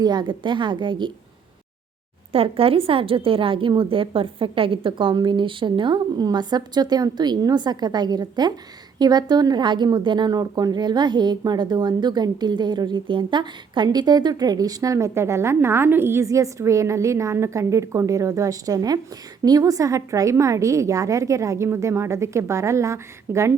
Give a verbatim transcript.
ಆಗುತ್ತೆ. ಹಾಗಾಗಿ ತರಕಾರಿ ಸಾರು ಜೊತೆ ರಾಗಿ ಮುದ್ದೆ ಪರ್ಫೆಕ್ಟ್ ಆಗಿತ್ತು ಕಾಂಬಿನೇಷನ್ನು. ಮಸಪ್ ಜೊತೆ ಅಂತೂ ಇನ್ನೂ ಸಖತ್ತಾಗಿರುತ್ತೆ. ಇವತ್ತು ರಾಗಿ ಮುದ್ದೆನ ನೋಡ್ಕೊಂಡ್ರಿ ಅಲ್ವಾ ಹೇಗೆ ಮಾಡೋದು ಒಂದು ಗಂಟಿಲ್ಲದೆ ಇರೋ ರೀತಿ ಅಂತ. ಖಂಡಿತ ಇದು ಟ್ರೆಡಿಷ್ನಲ್ ಮೆಥಡ್ ಅಲ್ಲ, ನಾನು ಈಸಿಯೆಸ್ಟ್ ವೇನಲ್ಲಿ ನಾನು ಕಂಡಿಡ್ಕೊಂಡಿರೋದು ಅಷ್ಟೇ. ನೀವು ಸಹ ಟ್ರೈ ಮಾಡಿ. ಯಾರ್ಯಾರಿಗೆ ರಾಗಿ ಮುದ್ದೆ ಮಾಡೋದಕ್ಕೆ ಬರಲ್ಲ, ಗಂಟು